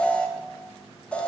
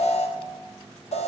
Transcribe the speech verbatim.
(no speech)